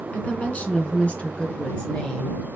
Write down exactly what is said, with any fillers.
At the mention of Mister Goodwin's name